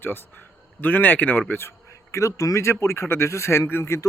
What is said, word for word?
Jos দুজনে একই number পেয়েছো, কিন্তু তুমি যে পরীক্ষাটা দিয়েছো সেখানে কিন্তু